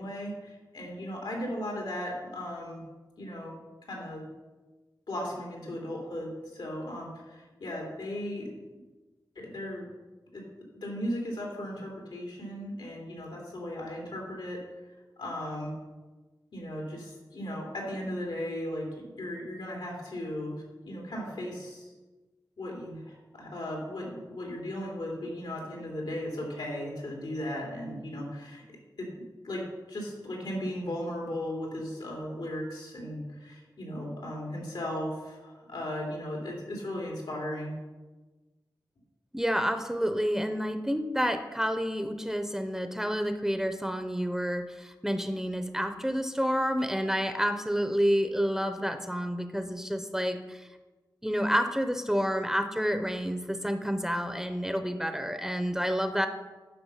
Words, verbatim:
way. And, you know, I did a lot of that, um, you know, kind of blossoming into adulthood. So, um, yeah, they their their music is up for interpretation, and you know that's the way I interpret it. Um, you know, just you know, at the end of the day, like you're you're gonna have to you know kind of face what you uh what what you're dealing with, but you know at the end of the day, it's okay to do that, and you know it, like just like him being vulnerable with his uh, lyrics and you know um, himself. Uh, you know, it's it's really inspiring. Yeah, absolutely. And I think that Kali Uchis and the Tyler the Creator song you were mentioning is After the Storm. And I absolutely love that song because it's just like, you know, after the storm, after it rains, the sun comes out and it'll be better. And I love that